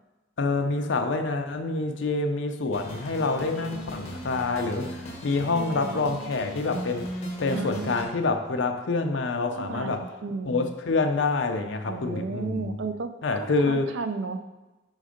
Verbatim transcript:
เออมีสระว่ายน้ำมีจิมมีสวนให้เราได้นั่งผ่อนคลายหรือมีห้องรับรองแขกที่แบบเป็นเป็นส่วนกลางที่แบบเวลาเพื่อนมาเราสาใช่มารถแบบอืมโฮสต์เพื่อนได้อะไรเงี้ยครับคุโอ้ณบิ๊มอืมเออก็อ่าคือ ค่อนข้างทันเนาะ